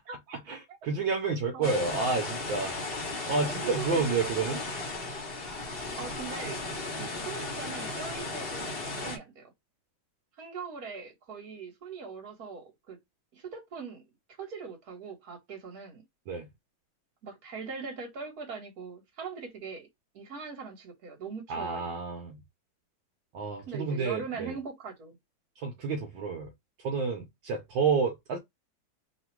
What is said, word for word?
그 중에 한 명이 절 거예요. 아 진짜. 아 진짜 부러운데요 그거는? 아 근데 그 손이 안 돼요. 한겨울에 거의 손이 얼어서 그 휴대폰 켜지를 못하고 밖에서는 네. 막 달달달달 떨고 다니고 사람들이 되게 이상한 사람 취급해요. 너무 추워가지고. 아, 아 근데 저도 이제 근데 여름엔 네. 행복하죠. 전 그게 더 부러워요. 저는 진짜 더 따,